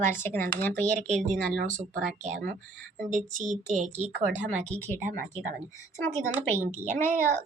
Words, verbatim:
വരച്ചേക്കുന്നുണ്ട്. ഞാൻ പേരൊക്കെ എഴുതി നല്ലോണം സൂപ്പറാക്കിയായിരുന്നു. എന്നിട്ട് ചീത്തയാക്കി, കൊടമാക്കി, കിടമാക്കി കളഞ്ഞു. നമുക്ക് ഇതൊന്ന് പെയിൻറ്റ് ചെയ്യാം.